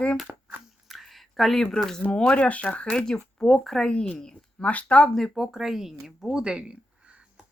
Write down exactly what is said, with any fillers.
калібрів з моря, шахедів по країні. Масштабний по країні. Буде він.